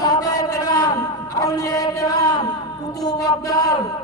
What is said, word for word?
সাহাবায়ে কেরাম, আউলিয়ায়ে কেরাম, কুতুব আবদাল